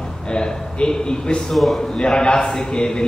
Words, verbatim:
Eh, e in questo le ragazze che